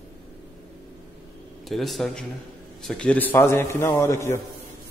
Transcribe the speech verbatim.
Interessante, né? Isso aqui eles fazem aqui na hora, aqui, ó.